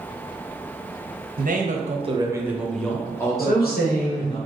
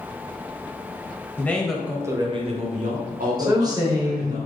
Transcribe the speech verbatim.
Name of the remedy for beyond. So I'm saying